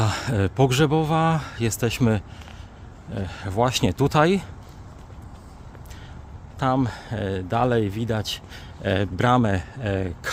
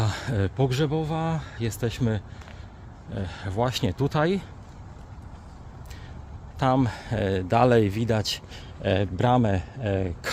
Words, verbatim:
pogrzebowa. Jesteśmy właśnie tutaj. Tam dalej widać bramę